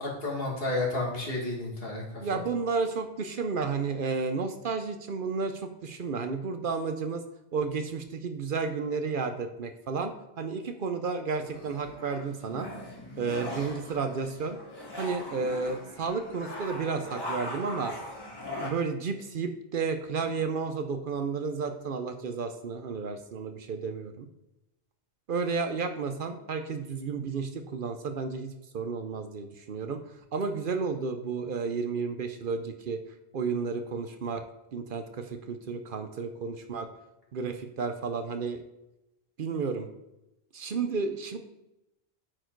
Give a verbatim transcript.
Akla mantığa yatan bir şey değil internet Ya kafe. bunları çok düşünme hani e, nostalji için bunları çok düşünme. Hani burada amacımız o geçmişteki güzel günleri yad etmek falan. Hani iki konuda gerçekten hak verdim sana. E, birincisi radyasyon. Hani e, sağlık konusunda da biraz hak verdim ama böyle cips yiyip de klavye mouse'a dokunanların zaten Allah cezasını hani versin, ona bir şey demiyorum. Öyle ya- yapmasan, herkes düzgün bilinçli kullansa bence hiçbir sorun olmaz diye düşünüyorum. Ama güzel oldu bu e, yirmi yirmi beş yıl önceki oyunları konuşmak, internet kafe kültürü, Counter'ı konuşmak, grafikler falan, hani bilmiyorum. Şimdi, şimdi